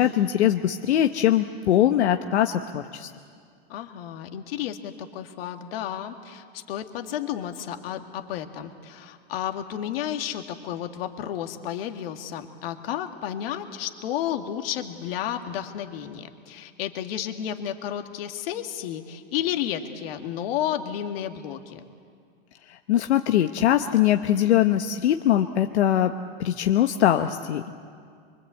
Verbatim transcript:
интерес быстрее, чем полный отказ от творчества. Ага, интересный такой факт, да. Стоит подзадуматься о- об этом. А вот у меня еще такой вот вопрос появился. А как понять, что лучше для вдохновения? Это ежедневные короткие сессии или редкие, но длинные блоки? Ну смотри, часто неопределенность с ритмом– это причина усталости.